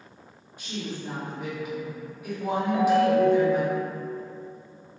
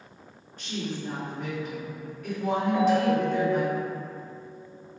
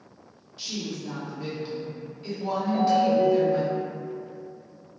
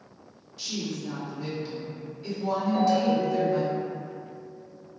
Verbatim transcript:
She was not the victim, if one had paid with their money.